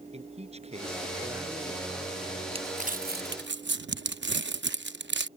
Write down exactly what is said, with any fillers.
In each case,